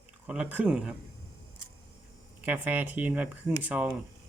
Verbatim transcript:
คนละครึ่งครับกาแฟทีนไว้ครึ่งซอง